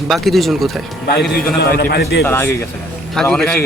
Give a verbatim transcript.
বাকি দুইজন কোথায়? বাকি দুইজন তার আগে গেছে।